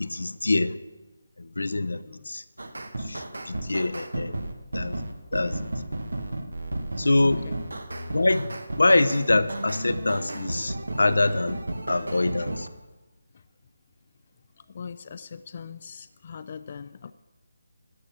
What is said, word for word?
it is there, embracing that it should be there. And that that's it. So Okay. why why is it that acceptance is harder than avoidance? Why is acceptance harder than